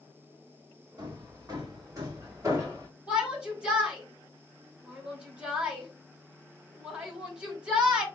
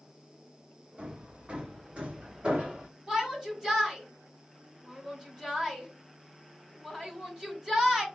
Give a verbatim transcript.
Why won't you die? Why won't you die? Why won't you die?